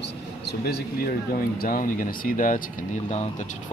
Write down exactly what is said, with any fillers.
So basically you're going down, you're gonna see that, you can kneel down, touch it.